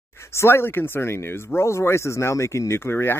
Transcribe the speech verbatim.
Slightly concerning news, Rolls-Royce is now making nuclear reactors.